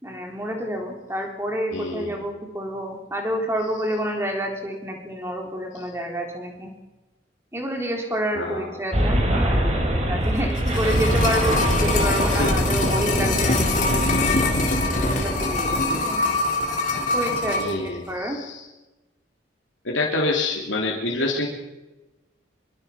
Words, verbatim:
মানে মরে তো যাবো, তারপরে কোথায় যাব, কি করব? আদৌ স্বর্গ বলে কোনো জায়গা আছে নাকি, নরক বলে কোনো জায়গা আছে নাকি, এগুলো জিজ্ঞেস করার খুব ইচ্ছে আছে। তাতে কি করে যেতে পারবো, যেতে পারবো না, আদৌ বই লাগবে, খুব ইচ্ছে আছে জিজ্ঞেস করার। এটা একটা বেশ মানে ইন্টারেস্টিং